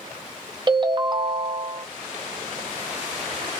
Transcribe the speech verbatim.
(no speech)